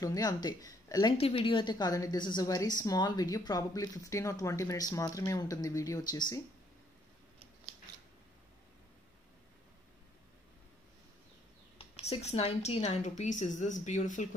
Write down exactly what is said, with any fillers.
ఉంటుంది అంతే. Lengthy video అయితే కాదండి, this is a very small video, probably fifteen or twenty minutes మాత్రమే ఉంటుంది వీడియో వచ్చేసి. Six ninety nine rupees is this beautiful